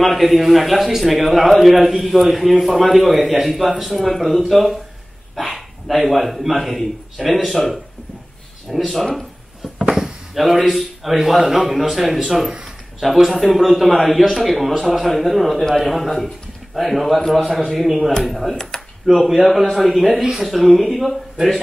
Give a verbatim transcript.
marketing en una clase y se me quedó grabado. Yo era el típico ingeniero informático que decía, si tú haces un buen producto, bah, da igual, el marketing, se vende solo. ¿Se vende solo? Ya lo habréis averiguado, ¿no? Que no se vende solo. O sea, puedes hacer un producto maravilloso que como no salgas a venderlo no te va a llamar nadie, ¿vale? No, no vas a conseguir ninguna venta, ¿vale? Luego, cuidado con las vanity metrics, esto es muy mítico, pero es